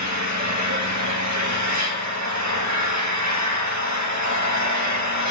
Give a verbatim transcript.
(no speech)